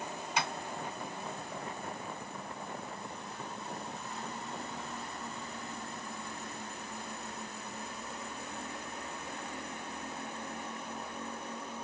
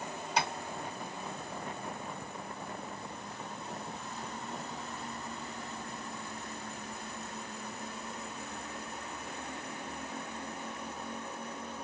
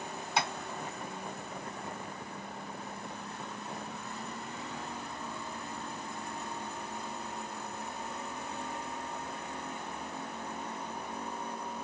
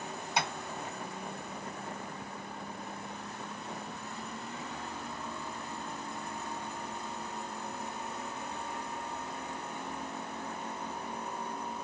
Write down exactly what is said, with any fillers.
(no speech)